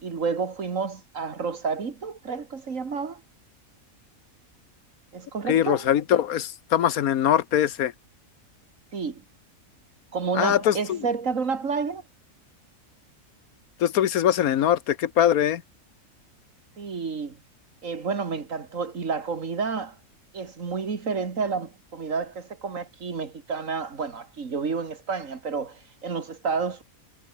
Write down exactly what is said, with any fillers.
y luego fuimos a Rosarito, creo que se llamaba. ¿Es correcto? Sí, Rosarito, está más en el norte ese. Sí, como una, ah, entonces, es cerca de una playa. Tú estuviste más en el norte, qué padre, ¿eh? Sí, eh, bueno, me encantó. Y la comida es muy diferente a la comida que se come aquí, mexicana. Bueno, aquí yo vivo en España, pero en los Estados